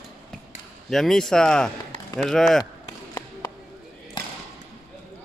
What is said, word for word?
Bien mis ça. Bien joué.